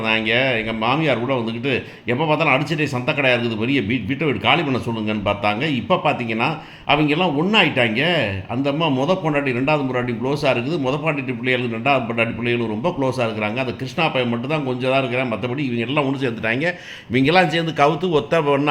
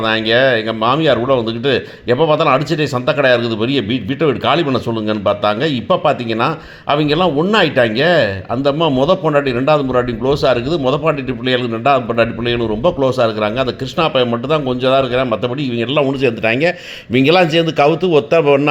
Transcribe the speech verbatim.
இங்கே எங்கள் மாமியார் கூட வந்துக்கிட்டு எப்போ பார்த்தாலும் அடிச்சுட்டே சந்த கடையாக இருக்குது, பெரிய வீ வீட்டை வீடு காலி பண்ண சொல்லுங்கன்னு பார்த்தாங்க. இப்போ பார்த்தீங்கன்னா அவங்கெல்லாம் ஒன்றாயிட்டாங்க. அந்த அம்மா முத பொண்டாட்டி ரெண்டாவது பொண்டாட்டி க்ளோஸாக இருக்குது, முத பாட்டி பிள்ளைகளுக்கு ரெண்டாவது பொண்டாட்டி பிள்ளைகளும் ரொம்ப க்ளோஸாக இருக்கிறாங்க. அந்த கிருஷ்ணா பையன் மட்டும் தான் கொஞ்சம் தான் இருக்கிறான், மற்றபடி இவங்க எல்லாம் ஒன்று சேர்ந்துட்டாங்க. இவங்கெல்லாம் சேர்ந்து கவுத்து ஒத்த ஒன்றா